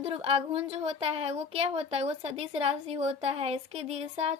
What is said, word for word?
ध्रुव आघूर्ण जो होता है वो क्या होता है, वो सदिश राशि होता है। इसकी दिशा